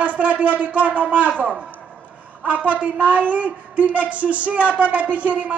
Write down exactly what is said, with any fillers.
στρατιωτικών ομάδων. Από την άλλη, την εξουσία των επιχειρηματικών.